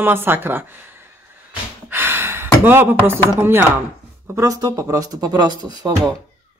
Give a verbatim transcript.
Masakra. Bo po prostu zapomniałam. Po prostu, po prostu, po prostu. Słowo